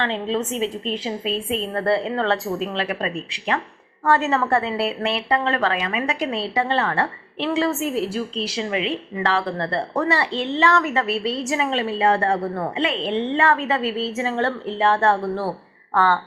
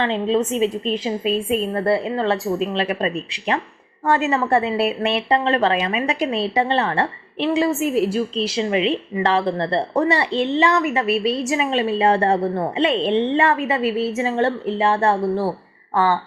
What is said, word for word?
ആണ് inclusive education face ചെയ്യുന്നത് എന്നുള്ള ചോദ്യങ്ങളൊക്കെ പ്രതീക്ഷിക്കാം. ആദ്യം നമുക്കതിൻ്റെ നേട്ടങ്ങൾ പറയാം. എന്തൊക്കെ നേട്ടങ്ങളാണ് ഇൻക്ലൂസീവ് എഡ്യൂക്കേഷൻ വഴി ഉണ്ടാകുന്നത്? ഒന്ന്, എല്ലാവിധ വിവേചനങ്ങളും ഇല്ലാതാകുന്നു, അല്ലെ? എല്ലാവിധ വിവേചനങ്ങളും ഇല്ലാതാകുന്നു.